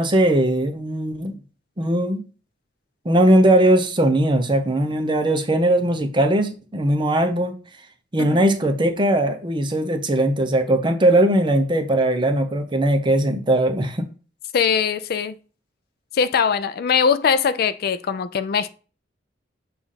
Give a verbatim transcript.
no sé, un- un- una unión de varios sonidos, o sea, como una unión de varios géneros musicales en un mismo álbum. Y en una discoteca, uy, eso es excelente. O sea, colocan todo el álbum y la gente para bailar, no creo que nadie quede sentado. Sí, sí. Sí, está bueno. Me gusta eso que, que como que mezcla